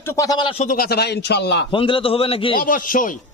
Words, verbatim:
একটু কথা বলার সুযোগ আছে ভাই, ইনশাআল্লাহ। ফোন দিলে তো হবে নাকি? অবশ্যই।